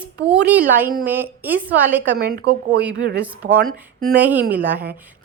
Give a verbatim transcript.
पूरी लाइन में इस वाले कमेंट को कोई भी रिस्पॉन्ड नहीं मिला है।